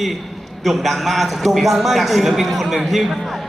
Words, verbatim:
ที่โด่งดังมากจากศิลปินคนหนึ่งที่